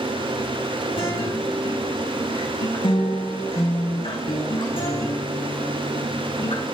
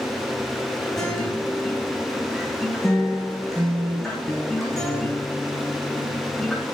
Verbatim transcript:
(no speech)